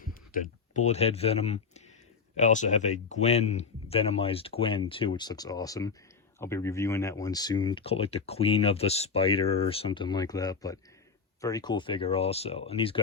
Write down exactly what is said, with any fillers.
the bullet head venom. I also have a Gwen, venomized Gwen too, which looks awesome. I'll be reviewing that one soon, called like the Queen of the Spider or something like that, but very cool figure also. And these guys